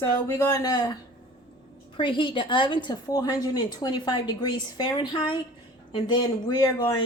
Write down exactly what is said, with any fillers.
So we're going to preheat the oven to four hundred twenty-five degrees Fahrenheit, and then we're going